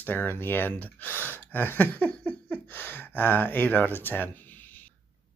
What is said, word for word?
there in the end. uh, eight out of ten.